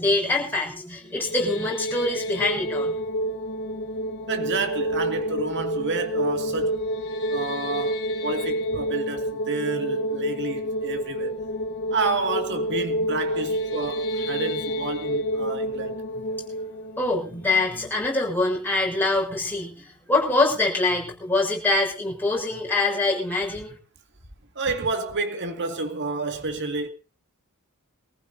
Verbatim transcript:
date, and facts. It's the human stories behind it all. Exactly, and if the Romans were uh, such uh, prolific uh, builders, their legally everywhere. I have also been practiced for hidden wall in uh, England. Oh, that's another one I'd love to see. What was that like? Was it as imposing as I imagined? Uh, it was quick, impressive, uh, especially